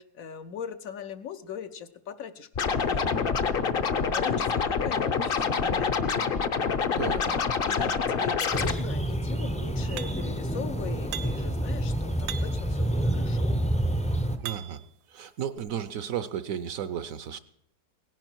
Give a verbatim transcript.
Э, мой рациональный мозг говорит, сейчас ты потратишь кучу. Иди лучше перерисовывай, ты же знаешь, что там точно все будет хорошо. Ага. Ну, должен тебе сразу сказать, я не согласен со